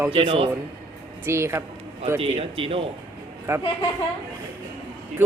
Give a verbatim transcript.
สองจุดศูนย์ G ครับตัว G จีโน่ครับ